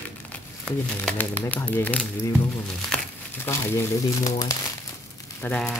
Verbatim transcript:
Cái gì này này mình mới có thời gian để mình review luôn mọi người, có thời gian để đi mua. Tada.